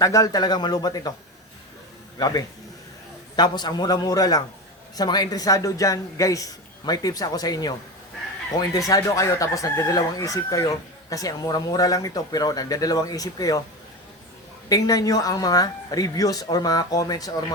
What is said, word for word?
tagal talagang malubat ito. Grabe. Tapos ang mura-mura lang. Sa mga interesado dyan, guys, may tips ako sa inyo. Kung interesado kayo, tapos nagdadalawang isip kayo, kasi ang mura-mura lang nito, pero nagdadalawang isip kayo, tingnan nyo ang mga reviews or mga comments or mga